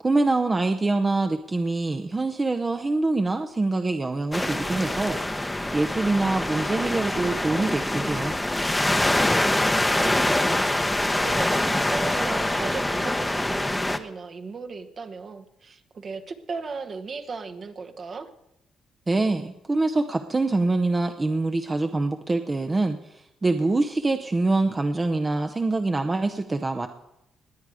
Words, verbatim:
꿈에 나온 아이디어나 느낌이 현실에서 행동이나 생각에 영향을 주기도 해서 예술이나 문제 해결에도 도움이 되기도 해요. 예전에 그린 장면이나 인물이 있다면 그게 특별한 의미가 있는 걸까? 네, 꿈에서 같은 장면이나 인물이 자주 반복될 때에는 내 무의식에 중요한 감정이나 생각이 남아있을 때가 많아요.